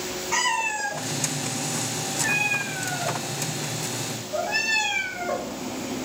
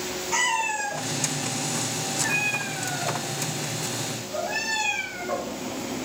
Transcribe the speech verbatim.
(no speech)